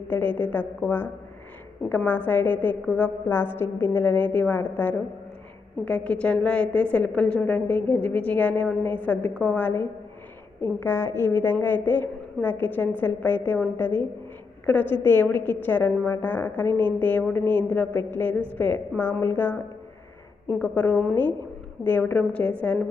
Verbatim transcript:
ఇత్తడి అయితే తక్కువ. ఇంకా మా సైడ్ అయితే ఎక్కువగా ప్లాస్టిక్ బిందెలు అనేది వాడతారు. ఇంకా కిచెన్లో అయితే సెల్ఫ్లు చూడండి గజిబిజిగానే ఉన్నాయి, సర్దుకోవాలి. ఇంకా ఈ విధంగా అయితే నా కిచెన్ సెల్ఫ్ అయితే ఉంటుంది. ఇక్కడ వచ్చి దేవుడికి ఇచ్చారనమాట, కానీ నేను దేవుడిని ఇందులో పెట్టలేదు. స్పే మామూలుగా ఇంకొక రూమ్ని దేవుడి రూమ్ చేశాను.